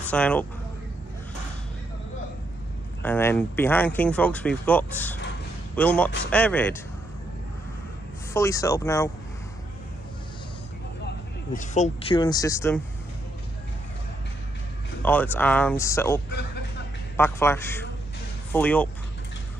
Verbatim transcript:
sign up. And then behind King Frogs we've got Wilmot's Air Raid, fully set up now with full queuing system, all its arms set up, backflash fully up,